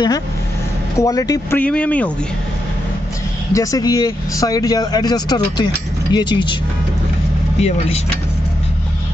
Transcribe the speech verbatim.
हैं quality premium ही होगी। जैसे कि ये साइड एडजस्टर होते हैं, ये चीज़ ये वाली